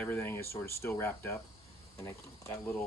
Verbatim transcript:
Everything is sort of still wrapped up, and they, that little